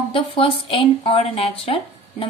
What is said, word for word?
the first n odd natural number.